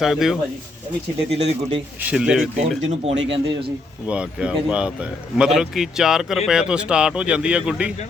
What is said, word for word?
ਸਕਦੇ ਹੋ ਇਹ ਵੀ ਛਿੱਲੇ ਤੀਲੇ ਦੀ ਗੁੱਡੀ ਛਿੱਲੇ ਤੀਲੇ ਜਿਹਨੂੰ ਪੌਣੀ ਕਹਿੰਦੇ ਤੁਸੀਂ। ਵਾਹ ਕੀ ਬਾਤ ਹੈ। ਮਤਲਬ ਕਿ ਚਾਰ ਕੁ ਰੁਪਏ ਤੋਂ ਸਟਾਰਟ ਹੋ ਜਾਂਦੀ ਹੈ ਗੁੱਡੀ।